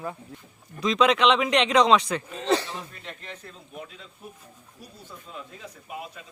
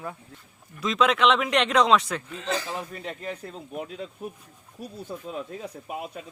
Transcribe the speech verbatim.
দুই পারে colour print একই রকম আসছে, কালার প্রিন্ট একই আছে এবং বডিটা খুব খুব উঁচা চড়া, ঠিক আছে। পাওয়ার চারটা